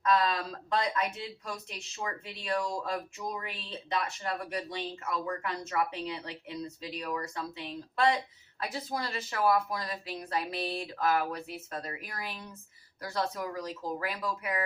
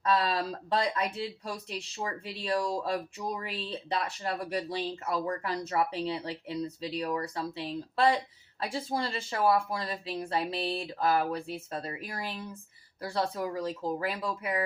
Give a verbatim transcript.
Um, but I did post a short video of jewelry. That should have a good link. I'll work on dropping it like in this video or something. But I just wanted to show off one of the things I made uh, was these feather earrings. There's also a really cool rainbow pair.